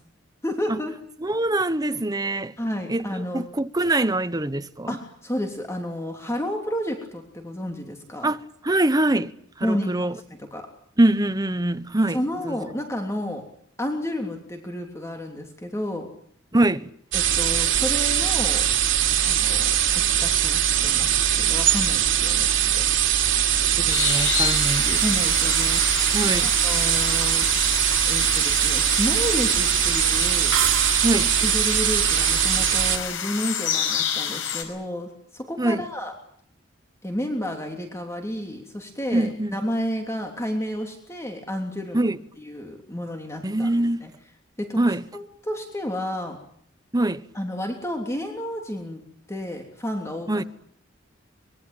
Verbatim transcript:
あ、そうなんですね。はい、えっと、あの、こ国内のアイドルですか？あ、そうです。あの、ハロープロジェクトってご存知ですか？あ、はいはい。ハモーニングロプロ。娘とか。うんうんうんうん。はそい。存じの中のアンジュルムってグループがあるんですけど、はい。えっと、それの、あの、推し活をしてますけど、わかんないですよね、きっと。自分にはわからないでわかんないです。よね。はい。あの、えっとですね、スマイレージっていうはい。アイドルグループがもともとじゅうねん以上前にあったんですけど、そこかはい。らえメンバーが入れ替わり、そしうんて名前が改名をしてアンジュルムっうん。はい。ていうものになえったんですー、ね。で、特徴はい。としては、はい。あの割と芸能人ってファンが多かっはい。